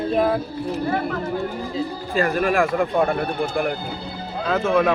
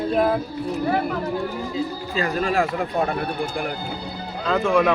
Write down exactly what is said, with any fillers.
পেঁয়াজ হলে আসলে পড়ালে তো বহুত ভালো হতো।